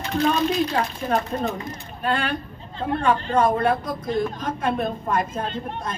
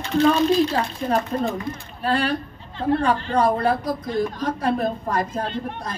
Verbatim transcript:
พร้อมที่จะสนับสนุนนะฮะสำหรับเราแล้วก็คือพรรคการเมืองฝ่ายประชาธิปไตย